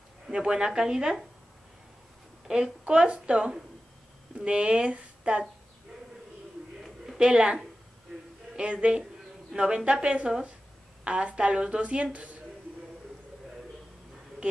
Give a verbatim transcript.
de buena calidad. El costo de esta tela es de noventa pesos hasta los doscientos.